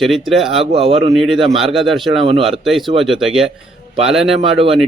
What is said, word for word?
ಚರಿತ್ರೆ ಹಾಗೂ ಅವರು ನೀಡಿದ ಮಾರ್ಗದರ್ಶನವನ್ನು ಅರ್ಥೈಸುವ ಜೊತೆಗೆ ಪಾಲನೆ ಮಾಡುವ